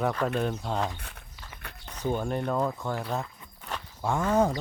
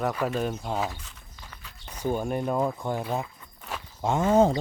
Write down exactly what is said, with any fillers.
เราก็เดินผ่านสวนน้อยๆคอยรักว้าว